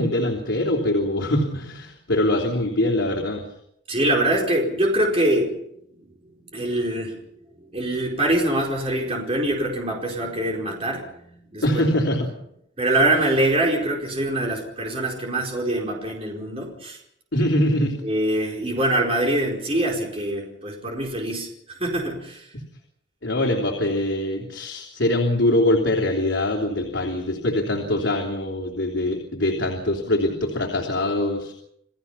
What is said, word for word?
delantero, pero, pero lo hace muy bien, la verdad. Sí, la verdad es que yo creo que el, el París nomás va a salir campeón y yo creo que Mbappé se va a querer matar después. Pero la verdad me alegra, yo creo que soy una de las personas que más odia a Mbappé en el mundo. eh, y bueno, al Madrid en sí, así que pues por mí feliz. No, el Mbappé sería un duro golpe de realidad donde el París, después de tantos años, de, de, de tantos proyectos fracasados,